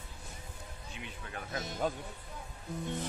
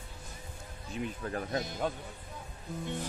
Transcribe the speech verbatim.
Bizim iş be kadar her şey hazır.